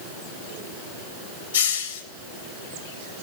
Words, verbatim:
(no speech)